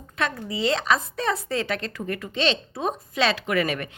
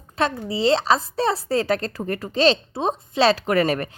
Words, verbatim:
ঠাক দিয়ে আস্তে আস্তে এটাকে ঠুকে ঠুকে একটু ফ্ল্যাট করে নেবে।